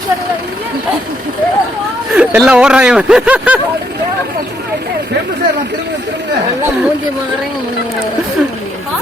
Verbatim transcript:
எல்லாம் ஓடுறாங்க. மூஞ்சி